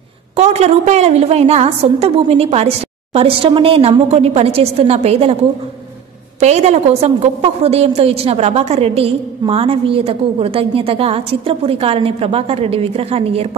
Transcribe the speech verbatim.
కోట్ల రూపాయల విలువైన సొంత భూమిని పరిశ్రమ పరిశ్రమనే నమ్ముకొని పనిచేస్తున్న పేదలకు పేదల కోసం గొప్ప హృదయంతో ఇచ్చిన ప్రభాకర్ రెడ్డి మానవీయతకు కృతజ్ఞతగా చిత్రపురి కాలనీ ప్రభాకర్ రెడ్డి విగ్రహాన్ని ఏర్పాటు